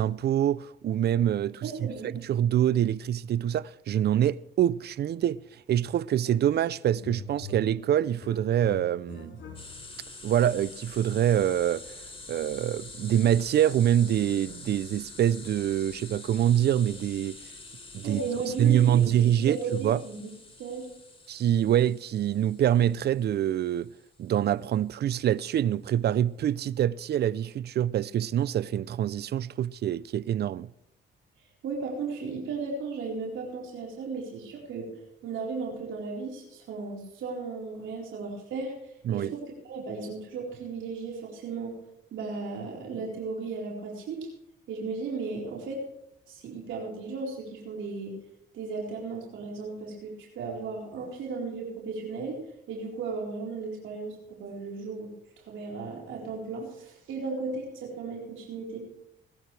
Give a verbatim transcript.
impôts ou même euh, tout ce qui est facture d'eau, d'électricité, tout ça, je n'en ai aucune idée. Et je trouve que c'est dommage parce que je pense qu'à l'école, il faudrait, euh, voilà, euh, qu'il faudrait euh, euh, des matières ou même des, des espèces de, je sais pas comment dire, mais des, des enseignements dirigés, tu vois, qui, ouais, qui nous permettraient de, d'en apprendre plus là-dessus et de nous préparer petit à petit à la vie future, parce que sinon, ça fait une transition, je trouve, qui est, qui est énorme. Oui, par contre, je suis hyper d'accord, j'avais même pas pensé à ça, mais c'est sûr que on arrive un peu dans la vie sans, sans rien savoir faire. Et je trouve Oui, que voilà, bah, ils ont toujours privilégié forcément bah, la théorie à la pratique. Et je me dis, mais en fait, c'est hyper intelligent ceux qui font des, des alternances, par exemple, parce que tu peux avoir un pied dans le milieu professionnel et du coup avoir vraiment de l'expérience pour euh, le jour où tu travailleras à temps plein. Et d'un côté, ça te permet une continuité.